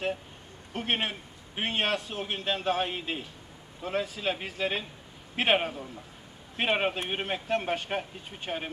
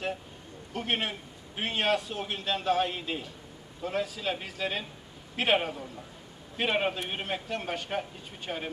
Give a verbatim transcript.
Bugünün dünyası o günden daha iyi değil. Dolayısıyla bizlerin bir arada olmak, bir arada yürümekten başka hiçbir çaremiz